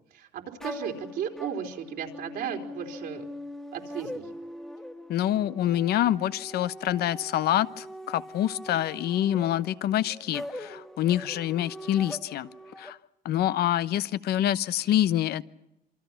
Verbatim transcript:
А подскажи, какие овощи у тебя страдают больше от слизней? Ну, у меня больше всего страдает салат, капуста и молодые кабачки. У них же мягкие листья. Ну, а если появляются слизни,